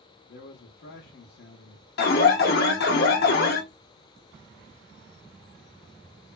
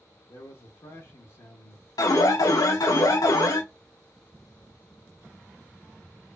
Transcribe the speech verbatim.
There was a thrashing sound in the